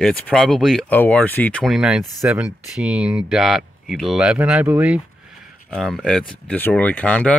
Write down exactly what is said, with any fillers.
It's probably O R C twenty-nine seventeen point eleven, I believe. Um, it's disorderly conduct.